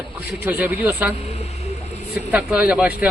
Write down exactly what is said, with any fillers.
Kuşu çözebiliyorsan sık taklalarıyla başlayan